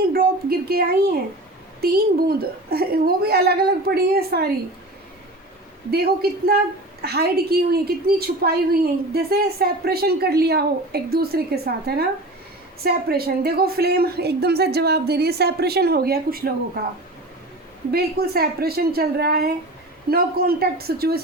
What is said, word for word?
Drop गिर के आई हैं, तीन बूंद, वो भी अलग अलग पड़ी हैं सारी। देखो कितना हाइड की हुई है, कितनी छुपाई हुई हैं, जैसे सेपरेशन कर लिया हो एक दूसरे के साथ, है ना। सेपरेशन, देखो फ्लेम एकदम से जवाब दे रही है, सेपरेशन हो गया कुछ लोगों का, बिल्कुल सेपरेशन चल रहा है। No contact situation